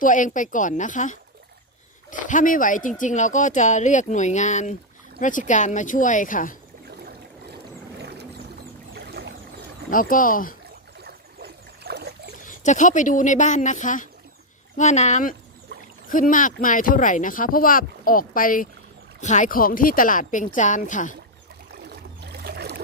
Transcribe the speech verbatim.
ตัวเองไปก่อนนะคะถ้าไม่ไหวจริงๆเราก็จะเรียกหน่วยงานราชการมาช่วยค่ะแล้วก็จะเข้าไปดูในบ้านนะคะว่าน้ำขึ้นมากมายเท่าไหร่นะคะเพราะว่าออกไปขายของที่ตลาดเปียงจานค่ะ